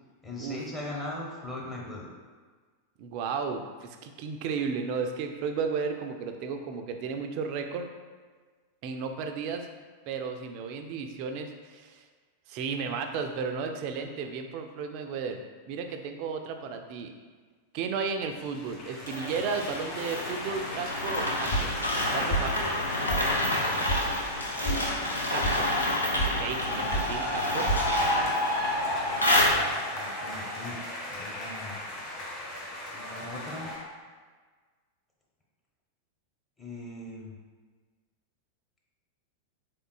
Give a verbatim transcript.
En Uf, seis ha ganado Floyd Mayweather. wow, es que qué increíble, ¿no? Es que Floyd Mayweather como que lo tengo como que tiene mucho récord en no perdidas, pero si me voy en divisiones, sí, me matas, pero no, excelente, bien por Floyd Mayweather. Mira que tengo otra para ti. ¿Qué no hay en el fútbol? Espinilleras, balón de fútbol, casco o mate. Casco, mate. Ok, excelente, sí, casco. Bueno, sí. A ver, déjame pensar en otra. Eh,